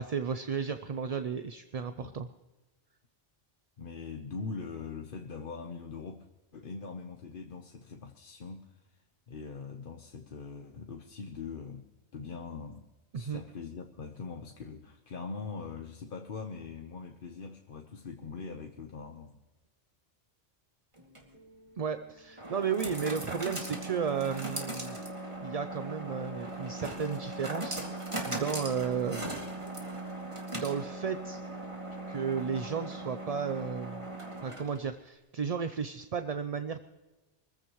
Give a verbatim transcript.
C'est votre sujet primordial est, est super important. Mais d'où le, le fait d'avoir un million d'euros peut énormément t'aider dans cette répartition et euh, dans cette euh, optique de, euh, de bien euh, se faire Mhm. plaisir correctement. Parce que clairement, euh, je sais pas toi, mais moi, mes plaisirs, je pourrais tous les combler avec autant d'argent. Ouais. Non, mais oui, mais le problème, c'est que euh, il y a quand même euh, une certaine différence dans, euh, dans le fait que les gens ne soient pas. Euh, enfin, comment dire? Que les gens réfléchissent pas de la même manière